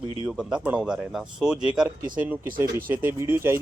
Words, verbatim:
Video ਬੰਦਾ ਬਣਾਉਂਦਾ ਰਹਿੰਦਾ। ਸੋ ਜੇਕਰ ਕਿਸੇ ਨੂੰ ਕਿਸੇ ਵਿਸ਼ੇ ਤੇ ਵੀਡੀਓ ਚਾਹੀਦੀ